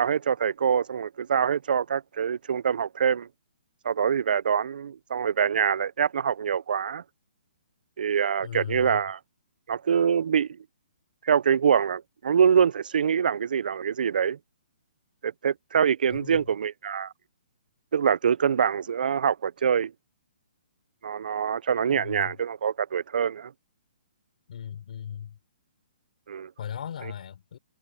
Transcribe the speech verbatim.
giao hết cho thầy cô, xong rồi cứ giao hết cho các cái trung tâm học thêm. Sau đó thì về đón, xong rồi về nhà lại ép nó học nhiều quá. Thì uh, ừ. kiểu như là nó cứ bị theo cái guồng là nó luôn luôn phải suy nghĩ làm cái gì làm cái gì đấy. Thế, thế, theo ý kiến riêng của mình là tức là cứ cân bằng giữa học và chơi, nó nó cho nó nhẹ nhàng, cho nó có cả tuổi thơ nữa. Ừ, ừ. Ừ. Hồi đó là